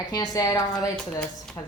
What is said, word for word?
I can't say I don't relate to this, because